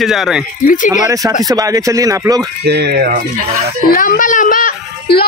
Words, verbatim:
जा रहे हैं। हमारे साथी सब आगे चलिए ना आप लोग। लंबा लंबा